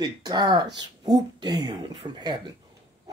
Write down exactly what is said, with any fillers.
Did God swoop down from heaven